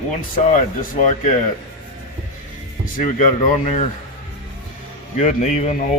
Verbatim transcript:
One side, just like that. You see we got it on there good and even all